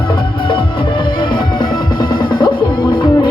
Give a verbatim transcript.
(no speech)